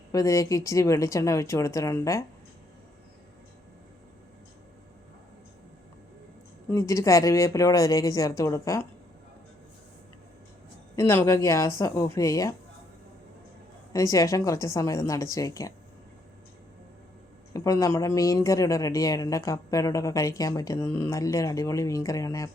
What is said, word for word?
അപ്പോൾ ഇതിലേക്ക് ഇച്ചിരി വെളിച്ചെണ്ണ ഒഴിച്ച് കൊടുത്തിട്ടുണ്ട്. ഇനി ഇച്ചിരി കറിവേപ്പിലയോടെ അതിലേക്ക് ചേർത്ത് കൊടുക്കാം. ഇനി നമുക്ക് ഗ്യാസ് ഓഫ് ചെയ്യാം. അതിന് ശേഷം കുറച്ച് സമയം ഇതൊന്ന് അടച്ച് വയ്ക്കാം. ഇപ്പോൾ നമ്മുടെ മീൻ കറി ഇവിടെ റെഡി ആയിട്ടുണ്ട്. കപ്പയുടെ ഒക്കെ കഴിക്കാൻ പറ്റുന്ന നല്ലൊരു അടിപൊളി മീൻ കറിയാണ്.